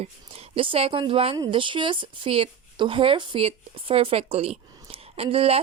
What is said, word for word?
The second one, the shoes fit to her feet perfectly. And the last